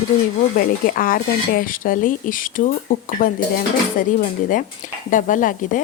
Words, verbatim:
ಇದು ನೀವು ಬೆಳಿಗ್ಗೆ ಆರು ಗಂಟೆ ಅಷ್ಟರಲ್ಲಿ ಇಷ್ಟು ಉಕ್ಕು ಬಂದಿದೆ ಅಂದರೆ ಸರಿ ಬಂದಿದೆ, ಡಬಲ್ ಆಗಿದೆ.